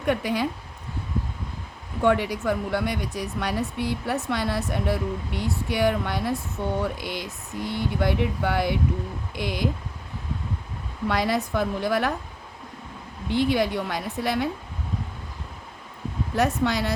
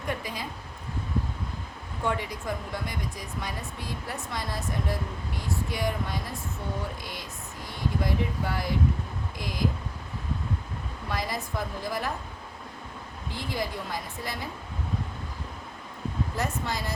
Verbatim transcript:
करते हैं quadratic formula में, which is minus B plus minus under root B square minus four A C divided by two A minus फार्मूले वाला b की value minus eleven plus minus